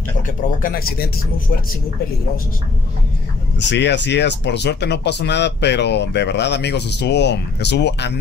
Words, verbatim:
porque provocan accidentes muy fuertes y muy peligrosos. Sí, así es. Por suerte no pasó nada, pero de verdad, amigos, estuvo, estuvo